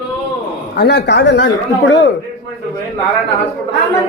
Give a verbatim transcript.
అన్న కాదన్నా ఇప్పుడు నారాయణ హాస్పిటల్